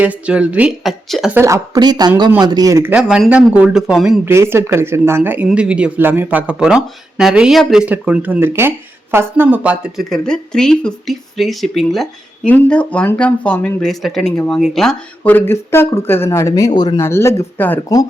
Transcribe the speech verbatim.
Jewellery அச்சு அசல் அப்படியே தங்கம் மாதிரியே இருக்கிற வண்டம் கோல்டு ஃபார்மிங் பிரேஸ்லெட் கலெக்ஷன் தாங்க இந்த வீடியோ ஃபுல்லாமே பார்க்க போறோம். நிறைய பிரேஸ்லெட் கொண்டு வந்திருக்கேன். ஃபர்ஸ்ட் நம்ம பார்த்துட்டு இருக்கிறது த்ரீ ஃபிஃப்டி ஃப்ரீ ஷிப்பிங்கில் இந்த ஒன் கிராம் ஃபார்மிங் பிரேஸ்லெட்டை நீங்கள் வாங்கிக்கலாம். ஒரு கிஃப்டாக கொடுக்கறதுனாலுமே ஒரு நல்ல கிஃப்டாக இருக்கும்.